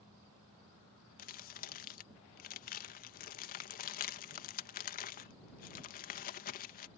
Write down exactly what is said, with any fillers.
(no speech)